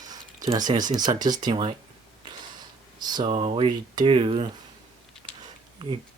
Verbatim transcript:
So I'm saying it's inside this thing, right? So what you do, you